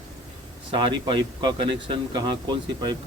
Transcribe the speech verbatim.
सारी पाइप का कनेक्शन कहाँ, कौन सी पाइप